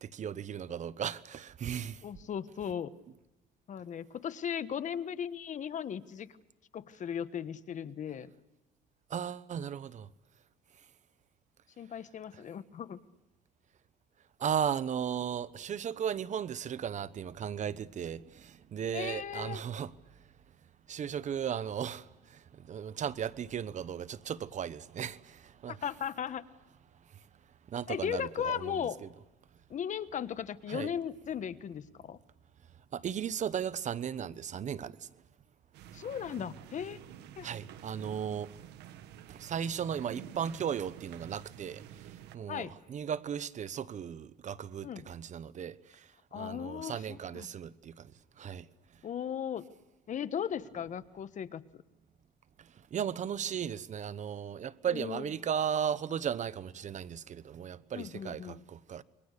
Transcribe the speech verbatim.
適用できるのかどうか。そうそうそう。まあね、今年ごねんぶりに日本に一時帰国する予定にしてるんで、ああ、なるほど。心配してますね。ああ、あの就職は日本でするかなって今考えてて、で、あえの、就職、あの、ちゃんとやっていけるのかどうか、ちょ、ちょっと怖いですね。まあー、なんとえ、か留学なるとはは思うんですけど。もうにねんかんとかじゃなくて4はい。年全部行くんですか？あ、イギリスは大学さんねんなんでさんねんかんですね。そうなんだ。えはい。あの最初の今一般教養っていうのがなくて、ー、はもい。う入学して即学部っうん。て感じなので、あのああ、3年間でそうなんだ。済むっていう感じです。はい。おお、えー、どうですか、学校生活？いやもう楽しいですね。あのやっぱりアメリカほどじゃないかもしれないんですけれども、やっぱり世界各国から